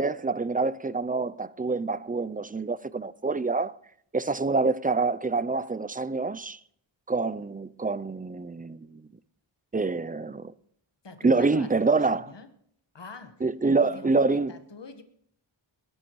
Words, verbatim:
la primera vez que ganó Tatú en Bakú en dos mil doce con Euphoria, esta segunda vez que, que ganó hace dos años con, con eh, Lorín, perdona. Ah, Lorín.